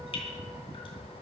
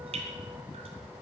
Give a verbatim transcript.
(no speech)